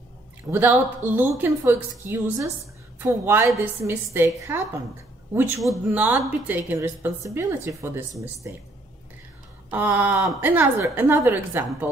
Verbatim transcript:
without looking for excuses for why this mistake happened, which would not be taking responsibility for this mistake. Um, another, another example.